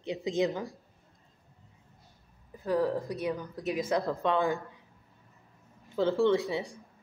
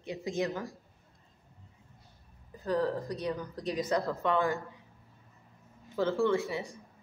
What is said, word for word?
Get forgiven. For, forgive, forgive yourself for falling for the foolishness.